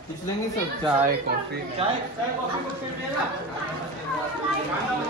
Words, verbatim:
कुछ लेंगे सब, चाय कॉफी, चाय चाय कॉफी कुछ लेना।